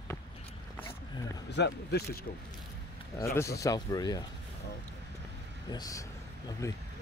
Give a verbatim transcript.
Yeah. Is that this is called? Uh, this is Southbury, yeah. Oh. Yes, lovely.